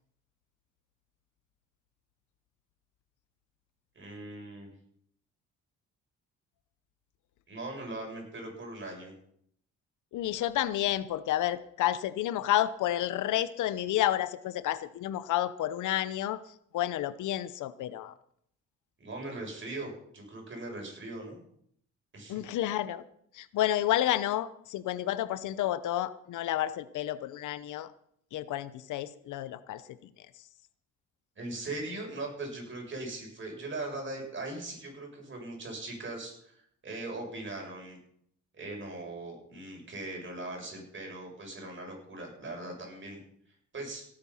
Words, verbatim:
Y yo también, porque a ver, calcetines mojados por el resto de mi vida, ahora si fuese calcetines mojados por un año, bueno, lo pienso, pero claro. Bueno, igual ganó, cincuenta y cuatro por ciento votó no lavarse el pelo por un año y el cuarenta y seis por ciento lo de los calcetines.